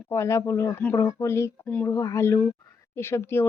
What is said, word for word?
কলা, bro broccoli, কুমড়ো, আলু এসব দিয়ে